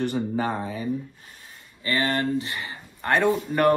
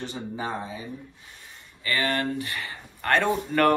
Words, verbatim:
is a nine, and I don't know